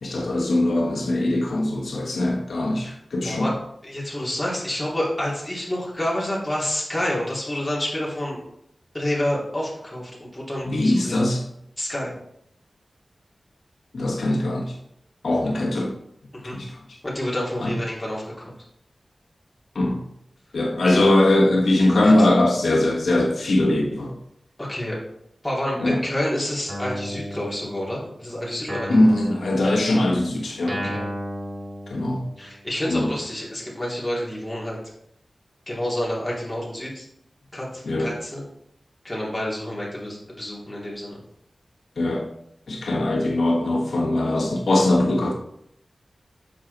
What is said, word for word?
Ich dachte, alles so im Norden ist mehr Edeka und so Zeugs. Ne, gar nicht. Gibt's Boah, schon. jetzt wo du es sagst, ich glaube, als ich noch gearbeitet habe, war es Sky und das wurde dann später von Rewe aufgekauft und wurde dann Wie zu hieß Rewe. das? Sky. Das kann ich gar nicht. Auch eine Kette? Kann Mhm. ich gar nicht. Und die wird dann von Rewe Nein. irgendwann aufgekauft. Hm. Ja, also, äh, wie ich in Köln war, gab es sehr, sehr, sehr viele Rewe. Okay. Aber in Ja. Köln ist es eigentlich Süd, glaube ich sogar, oder? Ist es eigentlich Süd oder Rewe? Hm, Da ist schon alles Süd, ja. Okay. Genau. Ich finde es auch Hm. lustig, es gibt manche Leute, die wohnen halt genauso an der alten Nord- und Ja. Südgrenze, können dann beide Supermärkte bes besuchen in dem Sinne. Ja. Ich kenne all die Norden noch von meiner Osnabrücker.